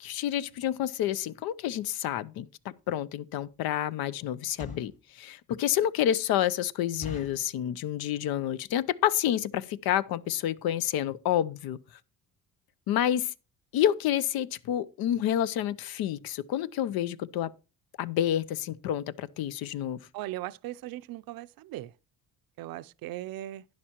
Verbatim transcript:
Que iria te pedir um conselho, assim, como que a gente sabe que tá pronto então pra amar de novo e se abrir? Porque se eu não querer só essas coisinhas, assim, de um dia e de uma noite, eu tenho até paciência pra ficar com a pessoa e ir conhecendo, óbvio. Mas e eu querer ser, tipo, um relacionamento fixo? Quando que eu vejo que eu tô a aberta, assim, pronta pra ter isso de novo? Olha, eu acho que isso a gente nunca vai saber. Eu acho que é